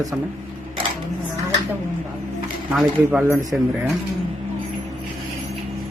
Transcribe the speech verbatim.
நாளைக்கு போய் பால் வாங்கி சேர்ந்துரு.